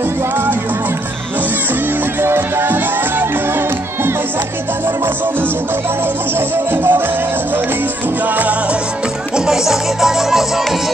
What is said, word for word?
No necesito radio, un paisaje tan hermoso, me siento tan orgulloso de poderlo disfrutar. Un paisaje tan hermoso, me siento